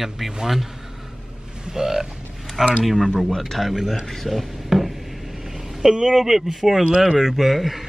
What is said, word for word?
M B one, but I don't even remember what time we left, so a little bit before eleven, but